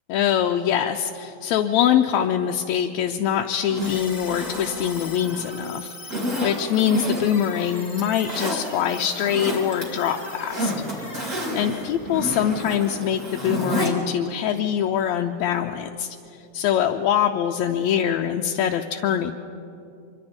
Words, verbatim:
Oh, yes. So, one common mistake is not shaping or twisting the wings enough, which means the boomerang might just fly straight or drop fast. And people sometimes make the boomerang too heavy or unbalanced, so it wobbles in the air instead of turning.